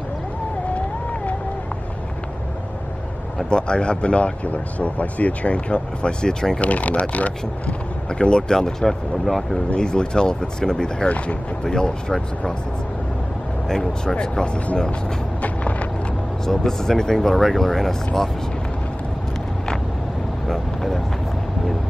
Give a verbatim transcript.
I, bu I have binoculars, so if I see a train com if I see a train coming from that direction, I can look down the track with my binoculars and easily tell if it's going to be the Haratune with the yellow stripes across its angled stripes across its nose. So if this is anything but a regular N S officer, well, N S.